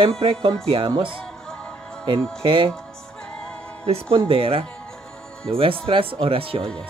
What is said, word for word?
Siempre confiamos en que responderá nuestras oraciones.